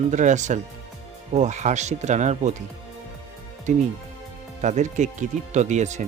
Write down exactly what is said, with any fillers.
Andre Russell ও হার্শিত রানার প্রতি তিনি তাদেরকে কৃতিত্ব দিয়েছেন।